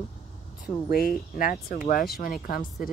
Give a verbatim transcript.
to wait, not to rush when it comes to this.